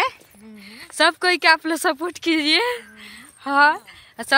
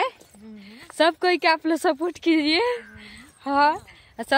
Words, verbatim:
सब कोई के आप लोग सपोर्ट कीजिए। हाँ